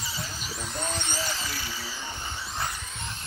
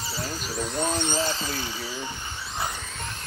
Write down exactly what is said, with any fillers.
So the one lap lead here.